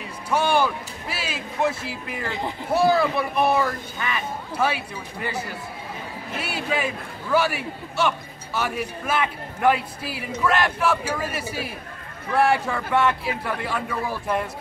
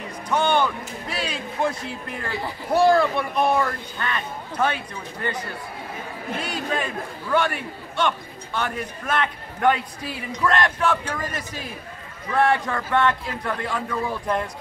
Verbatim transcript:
His tall, big, bushy beard, horrible orange hat, tight and vicious. He came running up on his black night steed and grabbed up Eurydice, dragged her back into the underworld to his